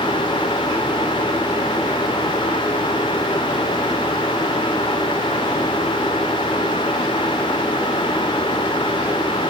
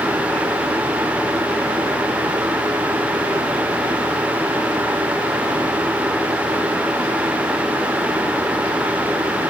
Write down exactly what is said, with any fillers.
(no speech)